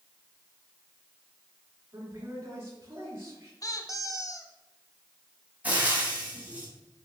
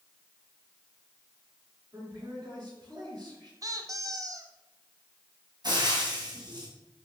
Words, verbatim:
Paradise Place.